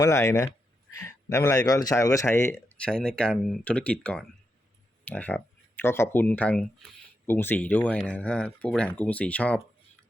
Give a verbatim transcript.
เมื่อไหร่นะนั้นเมื่อไหร่ก็ใช้ก็ใช้ใช้ในการธุรกิจก่อนนะครับก็ขอบคุณทางกรุงศรีด้วยนะถ้าผู้บริหารกรุงศรีชอบ